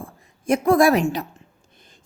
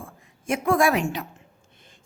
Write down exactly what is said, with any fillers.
ఎక్కువగా వింటాం.